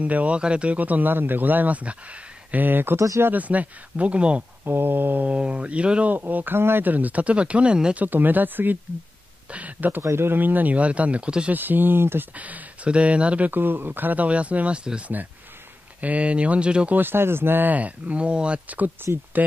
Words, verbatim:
でお別れということになるんでございますが、えー、今年はですね、僕もいろいろ考えてるんです。例えば去年ね、ちょっと目立ちすぎだとかいろいろみんなに言われたんで、今年はシーンとして、それでなるべく体を休めましてですね、えー、日本中旅行したいですね。もうあっちこっち行って